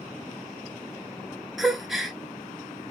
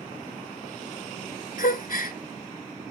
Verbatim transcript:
(no speech)